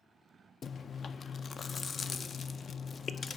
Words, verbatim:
(no speech)